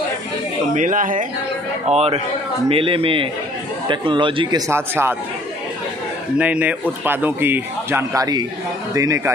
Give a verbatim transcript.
तो मेला है और मेले में टेक्नोलॉजी के साथ साथ नए नए उत्पादों की जानकारी देने का